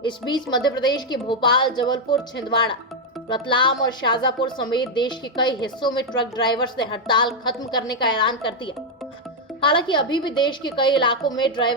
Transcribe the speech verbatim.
इस बीच मध्य प्रदेश के भोपाल, जबलपुर, छिंदवाड़ा, रतलाम और शाजापुर समेत देश के कई हिस्सों में ट्रक ड्राइवर्स ने हड़ताल खत्म करने का ऐलान कर दिया। हालांकि अभी भी देश के कई इलाकों में ड्राइवर